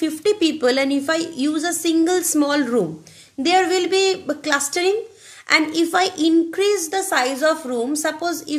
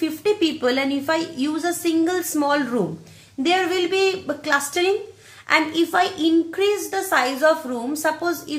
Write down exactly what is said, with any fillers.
fifty people and if I use a single small room, there will be clustering. And if I increase the size of room, suppose if